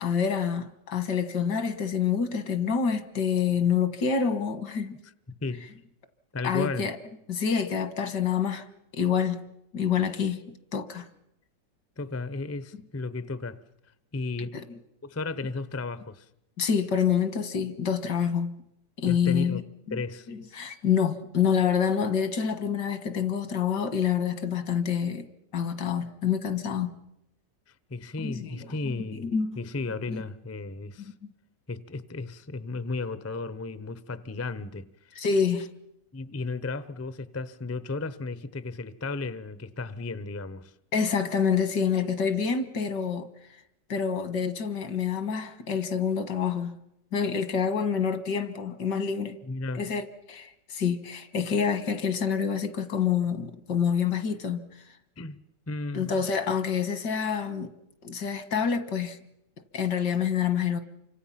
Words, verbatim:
a ver, a, a seleccionar este si me gusta, este no, este no lo quiero. Sí, tal Hay cual. que, sí, hay que adaptarse nada más. Igual, igual aquí toca. Toca, e- es lo que toca. Y vos ahora tenés dos trabajos. Sí, por el momento sí, dos trabajos. ¿Y has tenido Y tres? no, no, la verdad no. De hecho es la primera vez que tengo dos trabajos y la verdad es que es bastante agotador, es muy cansado. Y sí, y sí, y sí, Gabriela, eh, es, es, es, es- es muy es muy agotador, muy, muy fatigante. Sí, Y, y en el trabajo que vos estás de ocho horas, me dijiste que es el estable en el que estás bien, digamos. exactamente, sí, en el que estoy bien, pero, pero de hecho me, me da más el segundo trabajo, el, el que hago en menor tiempo y más libre. Mira, Ese, sí, es que ya ves que aquí el salario básico es como, como bien bajito. mm, Entonces, aunque ese sea, sea estable, pues en realidad me genera más el otro.